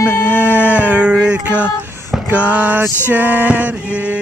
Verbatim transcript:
America, God shed his